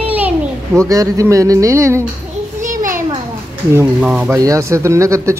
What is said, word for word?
लेनी। वो कह रही थी मैंने नहीं लेनी, इसलिए मैं मारा। ना भाई ऐसे तो नहीं करते।